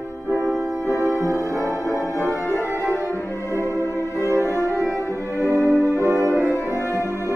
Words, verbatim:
(no speech)